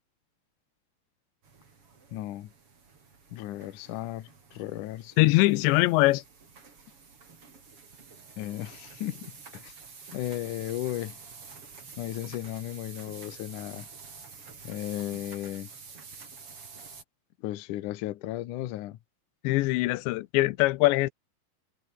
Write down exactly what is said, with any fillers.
No. Reversar, reversa. Sí, sí, sinónimo es. Eh, eh, uy. No dicen sinónimo y no sé nada. Eh, pues ir hacia atrás, ¿no? O sea. Sí, sí, sí, tal cual es.